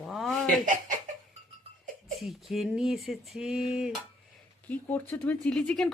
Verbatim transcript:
Chicken নিয়ে এসেছে। কি করছো তুমি? Chilli chicken